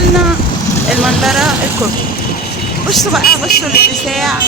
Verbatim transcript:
المنظرة الكل. بصوا بقى، بصوا الاتساع